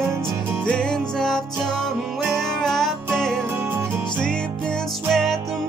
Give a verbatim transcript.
Things I've done where I've been, sleep and sweat the